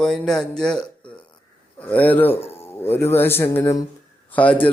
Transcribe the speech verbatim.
point അഞ്ച് ഒരു ഒരു പ്രാവശ്യമെങ്കിലും ഹാജർ